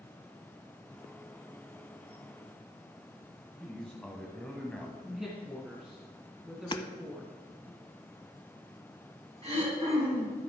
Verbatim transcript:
These are the early mountain headquarters with a report.